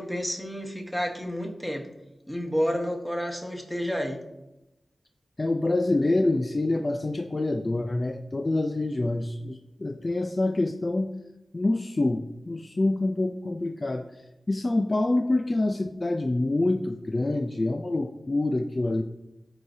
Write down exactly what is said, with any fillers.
penso em ficar aqui muito tempo, embora meu coração esteja aí. É, o brasileiro em si, ele é bastante acolhedor, né? Todas as regiões. Tem essa questão no sul. No sul que é um pouco complicado. E São Paulo, porque é uma cidade muito grande, é uma loucura aquilo ali.